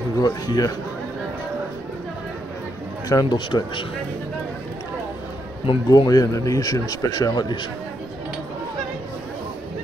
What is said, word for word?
We've got here candlesticks, Mongolian and Asian specialities.